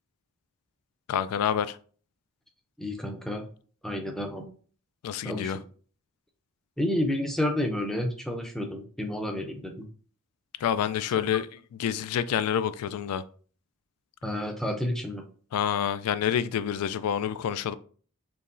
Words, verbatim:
Kanka ne haber? İyi kanka. Aynı devam. Nasıl gidiyor? Çalışıyorum. İyi bilgisayardayım öyle. Çalışıyordum. Bir mola vereyim dedim. Ya ben de şöyle gezilecek yerlere bakıyordum da. Ha, tatil için mi? Ha, ya nereye gidebiliriz acaba onu bir konuşalım.